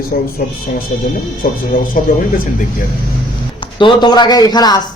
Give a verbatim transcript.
সব সব সমস্যার জন্য সব সব রকমই পেশেন্ট দেখি আমি। তো তোমরা আগে এখানে